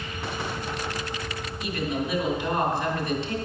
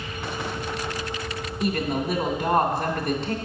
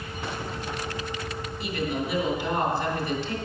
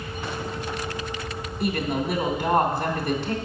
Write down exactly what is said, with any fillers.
Even the little dogs under the